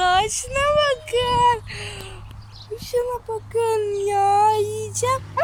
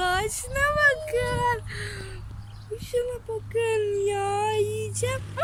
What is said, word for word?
Şuna bakın. Şuna bakın ya. Yiyeceğim.